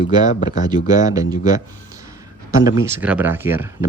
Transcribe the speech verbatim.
juga berkah juga dan juga pandemi segera berakhir.